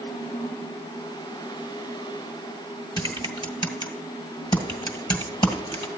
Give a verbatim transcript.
(no speech)